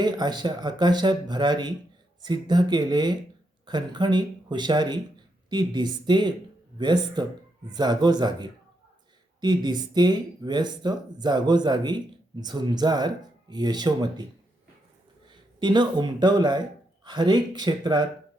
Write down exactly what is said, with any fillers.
आशा आकाशात भरारी, सिद्ध केले खणखणीत हुशारी, ती दिसते व्यस्त जागोजागी, ती दिसते व्यस्त जागोजागी, झुंजार यशोमती. तिनं उमटवलाय हरेक क्षेत्रात